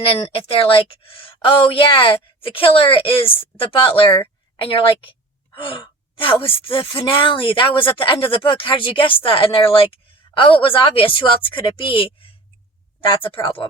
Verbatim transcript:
And then if they're like, oh yeah, the killer is the butler, and you're like, oh, that was the finale, that was at the end of the book, how did you guess that? And they're like, oh, it was obvious, who else could it be? That's a problem.